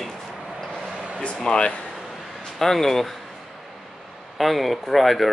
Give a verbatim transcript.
This is my angle angle grinder.